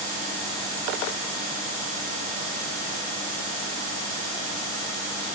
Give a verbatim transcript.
(no speech)